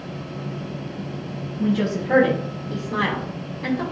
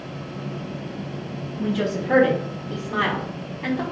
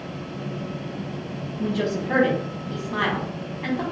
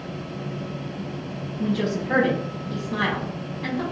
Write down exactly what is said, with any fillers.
When Joseph heard it, he smiled, and thought